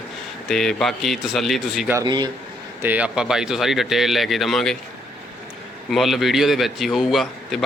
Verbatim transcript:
ਤੇ ਬਾਕੀ ਤਸੱਲੀ ਤੁਸੀਂ ਕਰਨੀ ਆ ਤੇ ਆਪਾਂ ਬਾਈ ਤੋਂ ਸਾਰੀ ਡਿਟੇਲ ਲੈ ਕੇ ਦੇਵਾਂਗੇ। ਮੁੱਲ ਵੀਡੀਓ ਦੇ ਵਿੱਚ ਹੀ ਹੋਊਗਾ। ਤੇ